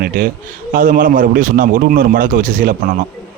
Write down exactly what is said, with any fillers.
பண்ணிவிட்டு அது மேலே மறுபடியும் சுண்ணாம்பு போட்டு இன்னொரு மடக்கை வச்சு சீலை பண்ணணும்.